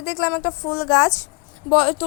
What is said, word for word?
দেখলাম একটা ফুল গাছ।